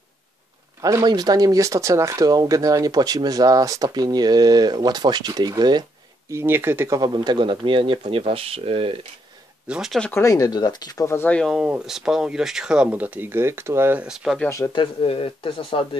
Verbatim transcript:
Ale moim zdaniem jest to cena, którą generalnie płacimy za stopień yy, łatwości tej gry i nie krytykowałbym tego nadmiernie, ponieważ yy, zwłaszcza, że kolejne dodatki wprowadzają sporą ilość chromu do tej gry, które sprawia, że te, yy, te zasady